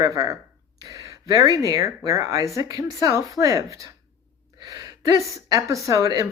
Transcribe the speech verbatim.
River, very near where Isaac himself lived. This episode